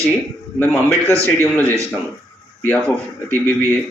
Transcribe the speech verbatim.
మేము అంబేద్కర్ స్టేడియంలో చేసినాము బిహాఫ్ ఆఫ్ టీబీబీఏ